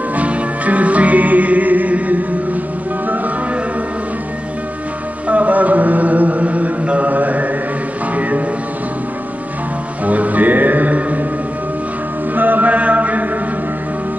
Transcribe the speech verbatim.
to feel the thrill of a good night kiss would dim the value